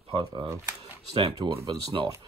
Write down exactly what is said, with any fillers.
uh, stamped order, but it's not.